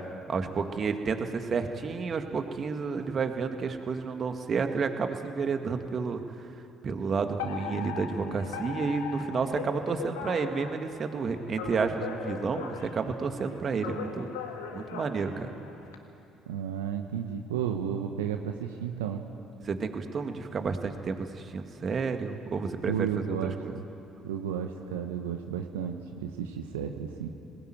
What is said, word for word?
aos pouquinhos ele tenta ser certinho, aos pouquinhos ele vai vendo que as coisas não dão certo, ele acaba se enveredando pelo, pelo lado ruim ali da advocacia, e no final você acaba torcendo para ele, mesmo ele sendo, entre aspas, um vilão, você acaba torcendo para ele. É muito, muito maneiro, cara. Ah, entendi. Pô, vou pegar para assistir então. Você tem costume de ficar bastante tempo assistindo série, ou você prefere eu fazer gosto, outras coisas? Eu gosto, cara, eu gosto bastante de assistir série, assim.